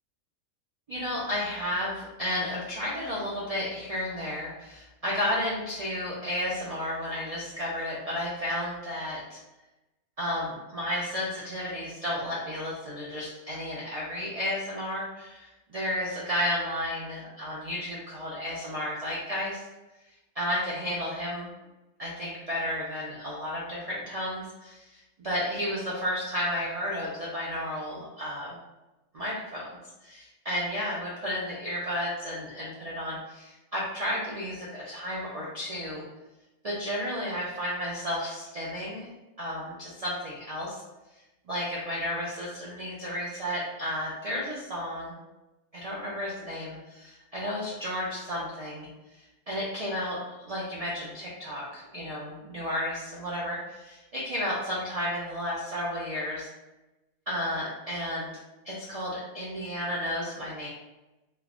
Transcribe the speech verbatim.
You know, I have, and I've tried it a little bit here and there. I got into A S M R when I discovered it, but I found that um, my sensitivities don't let me listen to just any and every A S M R. There is a guy online on YouTube called A S M R Zeitgeist, and I can handle him, I think, better than a lot of different tones. But he was the first time I heard of the binaural um, microphones. And yeah, I would put in the earbuds and and put it on. I've tried the music a time or two, but generally I find myself stimming um, to something else. Like if my nervous system needs a reset, uh, there's a song, I don't remember his name. I know it's George something, and it came out, like you mentioned, TikTok, you know, new artists and whatever. It came out sometime in the last several years, uh, and it's called Indiana Knows My Name.